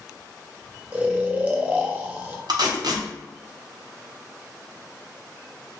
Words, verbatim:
(no speech)